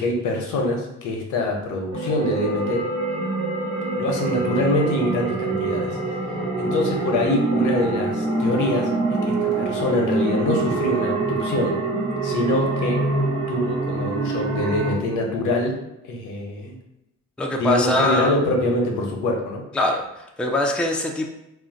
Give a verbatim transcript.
Hay personas que esta producción de D M T lo hacen naturalmente y en grandes cantidades. Entonces, por ahí, una de las teorías es que esta persona en realidad no sufrió una abducción, sino que tuvo como un shock de D M T natural, eh, lo que pasa propiamente por su cuerpo, ¿no? Claro, lo que pasa es que este tipo